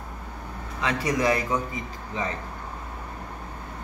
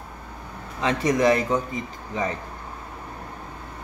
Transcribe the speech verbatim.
until I got it right.